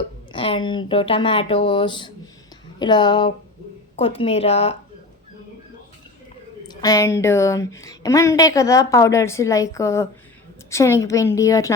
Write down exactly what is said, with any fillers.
and tomatoes, ఇలా కొత్తిమీర and ఏమైనా ఉంటాయి కదా పౌడర్స్ లైక్ శనగపిండి అట్లా